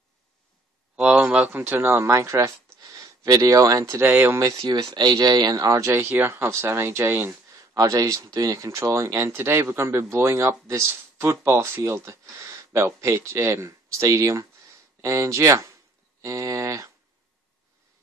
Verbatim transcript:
Hello and welcome to another Minecraft video, and today I'm with you with A J and R J here. Obviously I'm A J and R J's doing the controlling, and today we're going to be blowing up this football field, well, pitch, um, stadium, and yeah, uh,